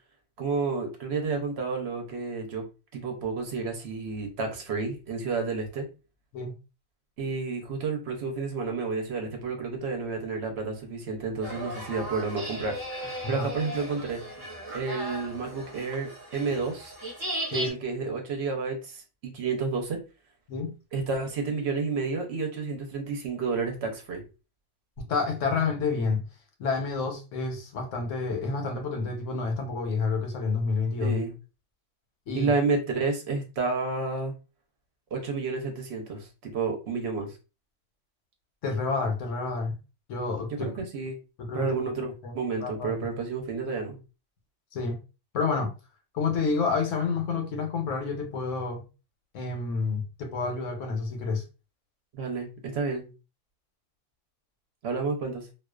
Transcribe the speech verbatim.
Como creo que ya te había contado luego que yo tipo puedo conseguir así tax free en Ciudad del Este. Mm. Y justo el próximo fin de semana me voy a Ciudad del Este, pero creo que todavía no voy a tener la plata suficiente, entonces no sé si voy a poder o no comprar. Pero acá, por ejemplo, encontré el MacBook Air M dos, el que es de ocho gigabytes y quinientos doce. Mm. Está a siete millones y medio y ochocientos treinta y cinco dólares tax free. Está, está realmente bien. La M dos es bastante, es bastante potente, tipo, no es tampoco vieja, creo que salió en dos mil veintidós. Sí. Y la Y M tres está ocho millones setecientos, tipo un millón más. te re va a dar, te re va a dar. Yo, Yo yo, creo que sí, yo creo para que algún otro te- momento, pero para el próximo fin de todavía no. sí. Pero bueno, como te digo, avísame nomás cuando quieras comprar, yo te puedo, em, te puedo ayudar con eso si querés. Vale, está bien. Hablamos pues entonces.